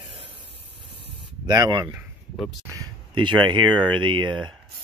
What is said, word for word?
That one. Whoops. These right here are the uh,